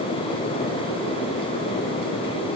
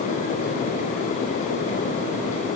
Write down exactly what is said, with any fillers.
(no speech)